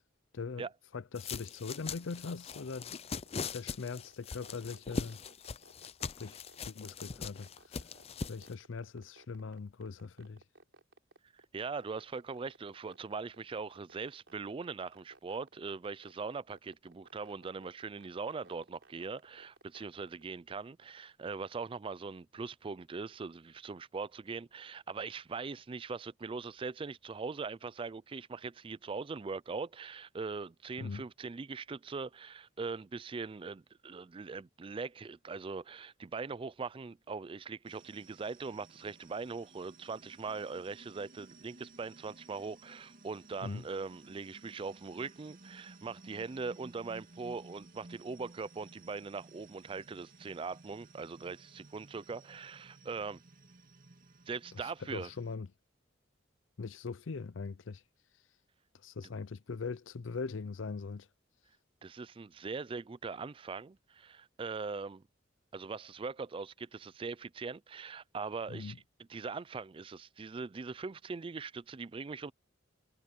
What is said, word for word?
Der ja. fragt, dass du dich zurückentwickelt hast, oder der Schmerz, der körperliche, die Muskelkater? Welcher Schmerz ist schlimmer und größer für dich? Ja, du hast vollkommen recht, zumal ich mich ja auch selbst belohne nach dem Sport, äh, weil ich das Saunapaket gebucht habe und dann immer schön in die Sauna dort noch gehe, beziehungsweise gehen kann, äh, was auch nochmal so ein Pluspunkt ist, also zum Sport zu gehen. Aber ich weiß nicht, was mit mir los ist. Selbst wenn ich zu Hause einfach sage, okay, ich mache jetzt hier zu Hause ein Workout, äh, zehn, mhm. fünfzehn Liegestütze, äh, ein bisschen äh, Leg, also die Beine hoch machen, ich lege mich auf die linke Seite und mache das rechte Bein hoch, zwanzig Mal äh, rechte Seite, linkes Bein zwanzig Mal hoch und dann ähm, lege ich mich auf den Rücken, mache die Hände unter meinem Po und mache den Oberkörper und die Beine nach oben und halte das zehn Atmungen, also dreißig Sekunden circa. Ähm, selbst das dafür... Das ist schon mal nicht so viel eigentlich, dass das eigentlich bewält- zu bewältigen sein sollte. Das ist ein sehr, sehr guter Anfang. Ähm, Also was das Workout ausgeht, das ist sehr effizient, aber mhm. ich, dieser Anfang ist es, diese, diese fünfzehn Liegestütze, die bringen mich um